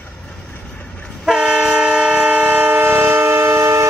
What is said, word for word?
(no speech)